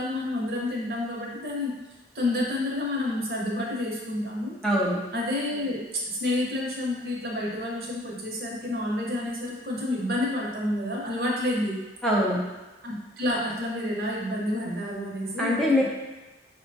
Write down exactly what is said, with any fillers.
మనం అందరం తింటాం కాబట్టి దాన్ని తొందర తొందరగా మనం సర్దుబాటు చేసుకుంటాము. అవును. అదే స్నేహితుల విషయంకి ఇట్లా బయట వాళ్ళ విషయంకి వచ్చేసరికి నాన్ వెజ్ అనేసరికి కొంచెం ఇబ్బంది పడతాం కదా, అలవాట్లేదు. అవును. అట్లా అట్లా మీరు ఎలా ఇబ్బంది పడ్డారు అనేసి అంటే